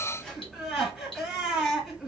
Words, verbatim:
(no speech)